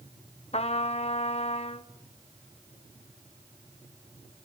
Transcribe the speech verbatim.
(no speech)